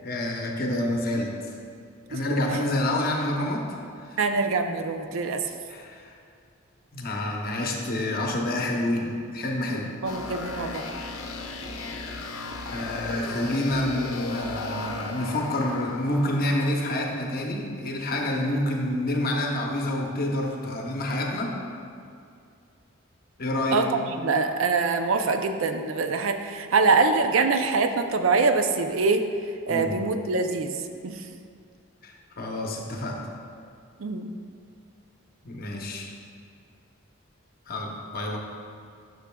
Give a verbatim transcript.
آه كده ما زالت. نرجع تاني زي الأول يعني الأهرامات. هنرجع من الروبوت للأسف. آه أنا عشت عشر دقايق حلوين، حلم حلو. ممكن والله. آه خلينا ن- آه، نفكر ممكن نعمل إيه في حياتنا تاني، إيه الحاجة اللي ممكن نرمي عليها تعويذة وتقدر تغير لنا حياتنا؟ إيه اه رأيك؟ طبعا، انا موافقه جدا. بس ح- على الاقل رجعنا لحياتنا الطبيعيه، بس بايه؟ آه، بمود مم. لذيذ. خلاص اتفقنا. ماشي. يلا باي باي.